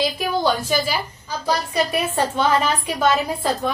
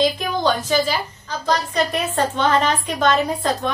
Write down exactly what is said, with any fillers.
देव के वो वंशज है। अब बात करते हैं सतवाहनास के बारे में। सतवाहन